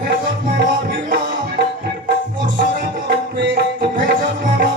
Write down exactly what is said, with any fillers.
तुम्हें जन्म